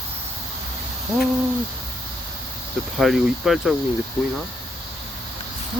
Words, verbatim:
아, 발 이거 이빨 자국인데 보이나?